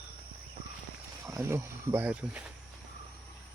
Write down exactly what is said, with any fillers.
आलो बाहेरून.